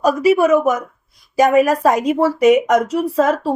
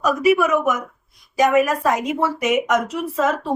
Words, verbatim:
अगदी बरोबर. त्यावेळेला सायली बोलते, अर्जुन सर